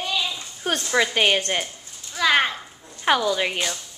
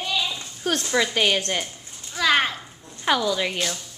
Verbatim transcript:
Whose birthday is it? How old are you?